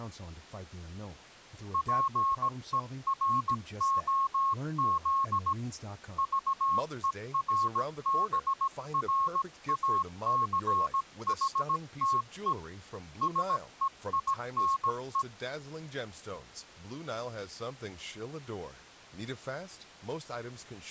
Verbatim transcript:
on to fight the unknown. And through adaptable problem solving, we do just that. Learn more at marines dot com. Mother's Day is around the corner. Find the perfect gift for the mom in your life with a stunning piece of jewelry from Blue Nile. From timeless pearls to dazzling gemstones, Blue Nile has something she'll adore. Need it fast? Most items can